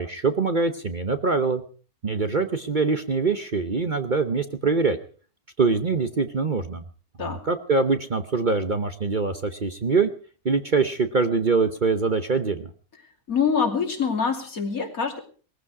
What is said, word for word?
Еще помогает семейное правило. Не держать у себя лишние вещи и иногда вместе проверять, что из них действительно нужно. А Так. как ты обычно обсуждаешь домашние дела со всей семьей или чаще каждый делает свои задачи отдельно? Ну, обычно у нас в семье каждый